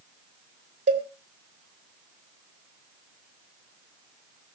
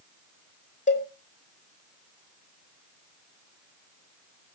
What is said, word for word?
(no speech)